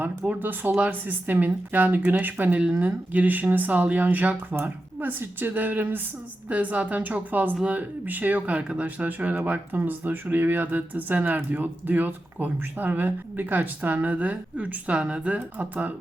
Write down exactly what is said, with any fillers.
Burada solar sistemin yani güneş panelinin girişini sağlayan jack var. Basitçe devremizde zaten çok fazla bir şey yok arkadaşlar. Şöyle baktığımızda şuraya bir adet Zener diyot, diyot koymuşlar ve birkaç tane de üç tane de hatta